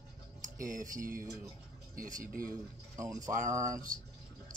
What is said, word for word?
if you if you do own firearms,